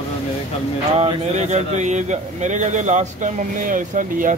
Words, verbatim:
मेरे ख्याल में हाँ मेरे ख्याल से ये मेरे ख्याल से लास्ट टाइम हमने ऐसा लिया